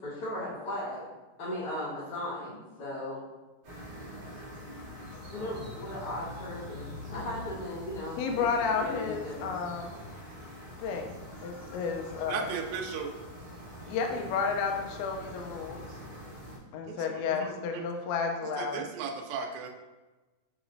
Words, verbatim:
for sure have flag, I mean, um, the sign, so. What an odd person. I have to think, you know. He brought out his, um, thing, his, his uh. Not the official. Yeah, he brought it out to show me the rules. And said, yes, there's no flags allowed. This is not the F A C A.